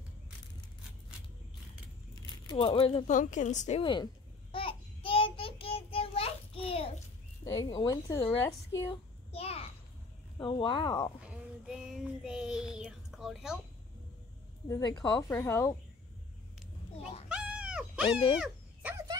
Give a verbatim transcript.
What were the pumpkins doing? But they to get the rescue. They went to the rescue? Yeah. Oh, wow. And then they called help. Did they call for help? Yeah. Like, help! Help! They did? Someone's